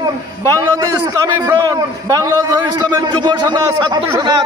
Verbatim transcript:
বাংলাদেশ ইসলামী front, Bangladesh ইসলামের যুব সেনা, ছাত্র সেনা